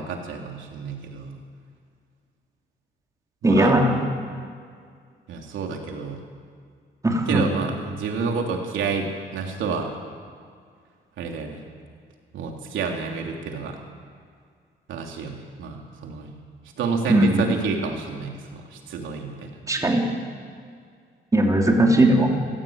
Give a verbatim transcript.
分かっちゃうかもしれないけど。嫌なの？いや、そうだけど。けどまあ、自分のことを嫌いな人は、あれだよね。もう付き合うのやめるっていうのが正しいよね。まあ、その、人の選別はできるかもしれない。その、質のいいみたいな。確かに。いや、難しいでも。